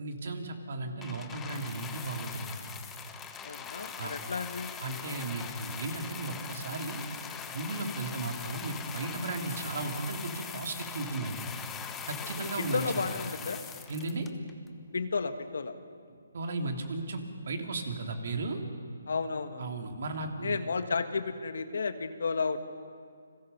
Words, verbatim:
నిజం చెప్పాలంటే లోపల ఎట్లా అంటే దీనికి ఒక్కసారి వీడియో చేసి మాత్రం బయట బ్రాండ్ చాలా ఉంటుంది, కాస్ట్ ఎక్కువ ఉంటుంది. ఖచ్చితంగా ఏంటండి పింటోలా పింటోలా పింటోలా ఈ మధ్య కొంచెం బయటకు వస్తుంది కదా పేరు. అవునవును అవును. మరి నాకు వాళ్ళు చాట్ జీపీటీని అడిగితే పింటోలా